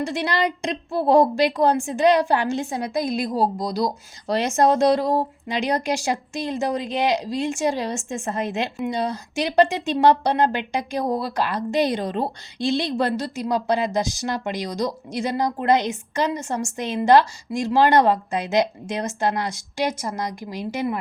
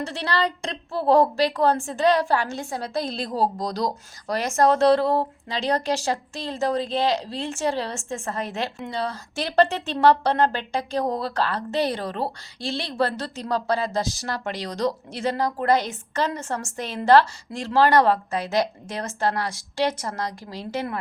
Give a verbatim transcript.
ಒಂದು ದಿನ ಟ್ರಿಪ್ಪಿಗೆ ಹೋಗಬೇಕು ಅನಿಸಿದ್ರೆ ಫ್ಯಾಮಿಲಿ ಸಮೇತ ಇಲ್ಲಿಗೆ ಹೋಗ್ಬೋದು. ವಯಸ್ಸಾದವರು, ನಡೆಯೋಕ್ಕೆ ಶಕ್ತಿ ಇಲ್ಲದವರಿಗೆ ವೀಲ್ ಚೇರ್ ವ್ಯವಸ್ಥೆ ಸಹ ಇದೆ. ತಿರುಪತಿ ತಿಮ್ಮಪ್ಪನ ಬೆಟ್ಟಕ್ಕೆ ಹೋಗೋಕೆ ಆಗದೇ ಇರೋರು ಇಲ್ಲಿಗೆ ಬಂದು ತಿಮ್ಮಪ್ಪನ ದರ್ಶನ ಪಡೆಯೋದು. ಇದನ್ನು ಕೂಡ ಇಸ್ಕಾನ್ ಸಂಸ್ಥೆಯಿಂದ ನಿರ್ಮಾಣವಾಗ್ತಾ ಇದೆ. ದೇವಸ್ಥಾನ ಅಷ್ಟೇ ಚೆನ್ನಾಗಿ ಮೇಂಟೈನ್ ಮಾಡಿ